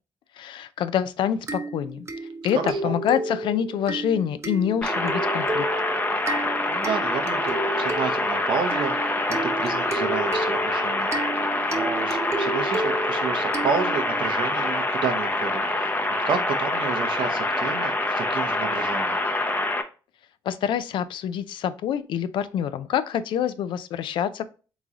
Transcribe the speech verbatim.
когда станет спокойнее. Это Хорошо. помогает сохранить уважение и не усугубить конфликт. Ну да, наверное, тут сознательная пауза — это признак зрелости в отношениях. Но с- согласись, вот после с паузы напряжение никуда не уходит. Вот как потом не возвращаться к теме с таким же напряжением? Постарайся обсудить с собой или партнером, как хотелось бы возвращаться